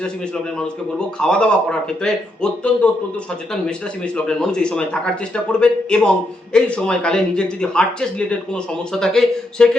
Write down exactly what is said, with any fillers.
রাশি মেষ লগ্নের মানুষকে বলবো খাওয়া দাওয়া করার ক্ষেত্রে অত্যন্ত অত্যন্ত সচেতন মেষ রাশি মেষ লগ্নের মানুষ এই সময় থাকার চেষ্টা করবেন এবং এই সময়কালে নিজের যদি হার্ট চেস্ট রিলেটেড কোনো সমস্যা থাকে সেক্ষেত্রে